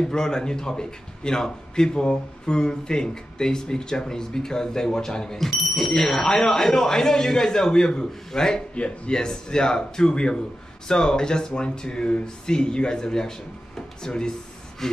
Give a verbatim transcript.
We brought a new topic. You know, people who think they speak Japanese because they watch anime. Yeah, I know, I know, I know. You guys are weeaboo, right? Yes. Yes, yes. Yeah, two weeaboo. So I just wanted to see you guys' reaction through this